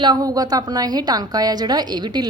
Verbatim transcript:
ਢਿੱਲਾ ਹੋਊਗਾ ਤਾਂ ਆਪਣਾ ਇਹ ਟਾਂਕਾ ਆ ਜਿਹੜਾ ਇਹ ਵੀ ਢਿੱਲਾ